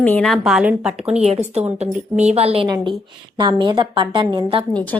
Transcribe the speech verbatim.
మీనా బాలుని పట్టుకుని ఏడుస్తూ ఉంటుంది. మీ వల్లేనండి నా మీద పడ్డ నింద నిజం